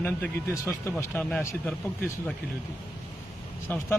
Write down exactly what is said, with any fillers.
नंतर की ते स्वस्त बसणार नाही अशी दरपक्ती सुद्धा केली होती संस्था।